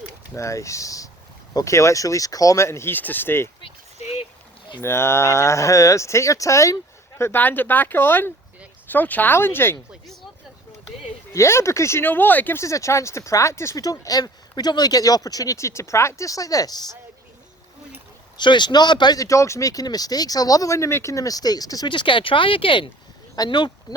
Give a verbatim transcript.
Nice. Okay, let's release Comet and he's to stay. Stay. Nah, let's take your time. Put Bandit back on. It's all challenging. Yeah, because you know what? It gives us a chance to practice. We don't um, we don't really get the opportunity to practice like this. So it's not about the dogs making the mistakes. I love it when they're making the mistakes because we just get to try again. And no